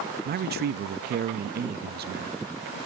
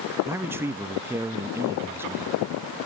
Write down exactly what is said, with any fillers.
One retriever will carry an immobilized man.